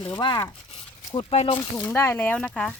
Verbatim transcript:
หรือว่าขุดไปลงถุงได้แล้วนะคะ